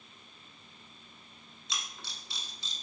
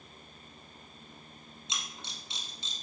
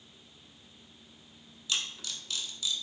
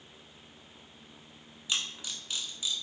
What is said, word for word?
(no speech)